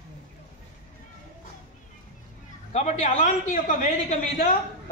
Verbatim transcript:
కాబట్టి అలాంటి ఒక వేదిక మీద